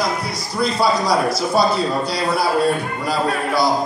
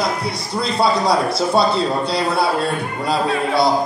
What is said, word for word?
It's three fucking letters, so fuck you, okay? We're not weird. We're not weird at all.